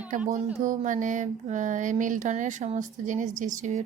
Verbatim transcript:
একটা বন্ধু মানে মিল্টনের সমস্ত জিনিস ডিস্ট্রিবিউট